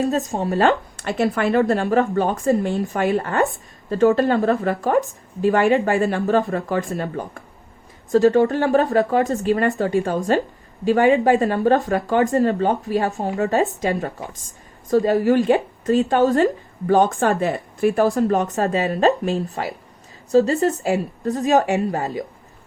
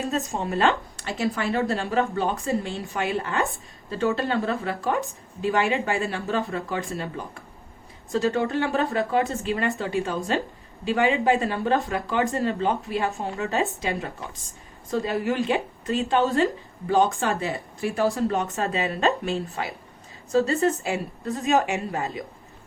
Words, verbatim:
Using this formula, I can find out the number of blocks in main file as the total number of records divided by the number of records in a block. So the total number of records is given as thirty thousand. Divided by the number of records in a block, we have found out as ten records. So there you will get three thousand blocks are there. three thousand blocks are there in the main file. So this is n. This is your n value.